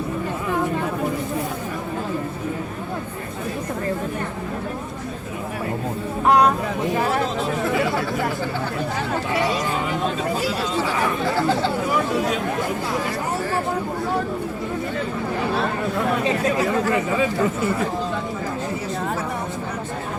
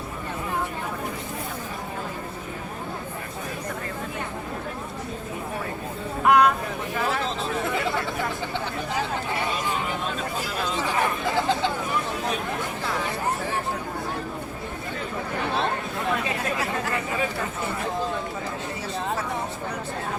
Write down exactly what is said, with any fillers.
아.